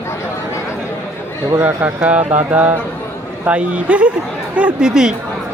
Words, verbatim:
हे बघा काका, दादा, ताई, दीदी